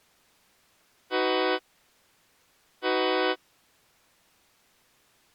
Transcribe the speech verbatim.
(no speech)